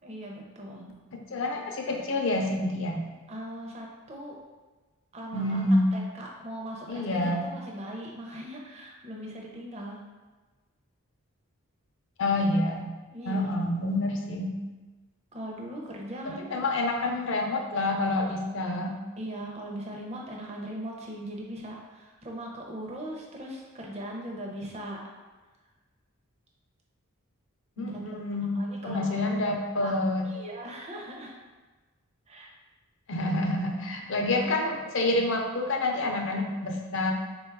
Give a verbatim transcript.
Iya betul. Kecil, anak masih kecil ya, Cynthia? Eee, satu anak-anak Hmm, T K, mau masuk S D kan itu iya. masih bayi, makanya belum bisa ditinggal. Oh iya, Iya. heeh, bener sih. Kalau dulu kerja kan Tapi memang enakan remote lah kalau bisa. iya, kalau bisa remote enakan remote sih, jadi bisa rumah keurus, terus kerjaan juga bisa. Dapat enak Mm-mm, lagi kalau penghasilan pulang. dapet. Iya. Lagian kan seiring waktu kan nanti anak-anak besar.